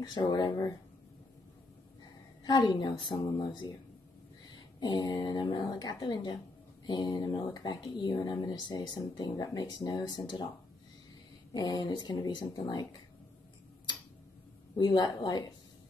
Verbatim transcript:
or whatever. How do you know someone loves you? And I'm going to look out the window, and I'm going to look back at you, and I'm going to say something that makes no sense at all. And it's going to be something like, we let life